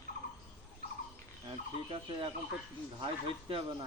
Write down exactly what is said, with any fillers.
ঠিক আছে, এখন তো ঘাই ধরতে হবে না।